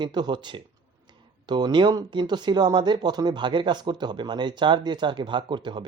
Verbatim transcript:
কিন্তু হচ্ছে। তো নিয়ম কিন্তু ছিল আমাদের প্রথমে ভাগের কাজ করতে হবে, মানে চার দিয়ে চারকে ভাগ করতে হবে।